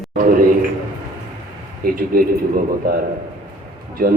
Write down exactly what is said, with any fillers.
করে এই যুগের যুবকতার জন্য